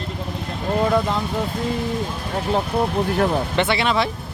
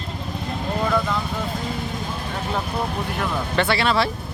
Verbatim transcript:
ওটা দাম চাচ্ছি এক লক্ষ পঁচিশ হাজার। বেচা কেনা ভাই?